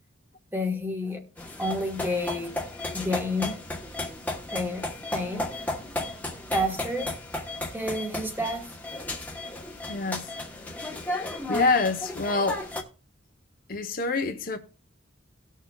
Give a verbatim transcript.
that he only gave Game pain, pain after his, his death. Yes. Yes, well, his story, it's a